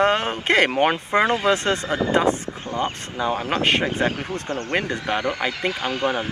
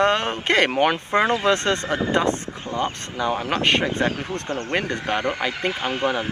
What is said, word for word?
Uh, okay, Monferno versus a Dust Clubs. Now, I'm not sure exactly who's going to win this battle. I think I'm going to